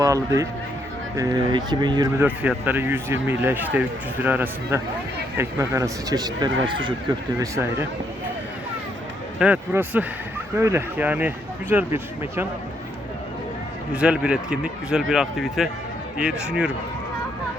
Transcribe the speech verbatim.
Pahalı değil. E, iki bin yirmi dört fiyatları yüz yirmi ile işte üç yüz lira arasında ekmek arası çeşitleri var, sucuk, köfte vesaire. Evet, burası böyle yani güzel bir mekan, güzel bir etkinlik, güzel bir aktivite diye düşünüyorum.